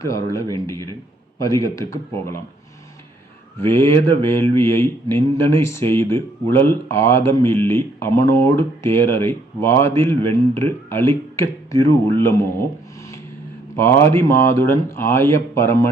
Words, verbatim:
அருள வேண்டுகிறேன். பதிகத்துக்கு போகலாம். வேத வேள்வியை நிந்தனை செய்து உழல் ஆதம் இல்லி அமனோடு தேரரை வாதில் வென்று அளிக்க திரு உள்ளமோ பாதி மாதுடன் ஆய பரமன்